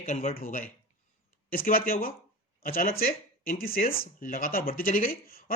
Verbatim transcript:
Convert हो गए। इसके बाद क्या हुआ, अचानक से इनकी सेल्स लगातार बढ़ती चली गई और